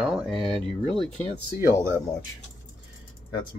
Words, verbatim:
and you really can't see all that much. Got some